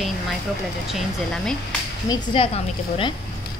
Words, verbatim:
Chain micro ப்ளெஜர் chains எல்லாமே மிக்ஸ்டாக காமிக்க போகிறேன்.